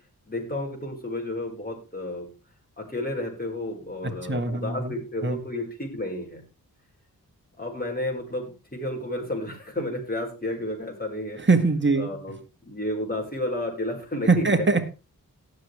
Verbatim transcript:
देखता हूँ कि तुम सुबह जो है बहुत अ, अकेले रहते हो और अच्छा, हाँ, उदास हाँ, दिखते हो, हाँ। तो ये ठीक नहीं है। अब मैंने मतलब ठीक है, उनको मैंने समझाने का मैंने प्रयास किया कि देखो ऐसा नहीं है। जी। अ, ये उदासी वाला अकेलापन नहीं है।